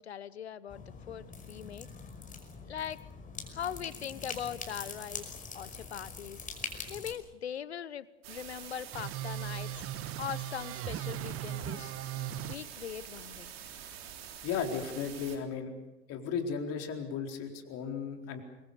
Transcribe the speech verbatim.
Nostalgia about the food we make, like how we think about dal rice or chapatis. Maybe they will re- remember pasta nights or some special weekend dish we create one day. Yeah, definitely. I mean, every generation builds its own and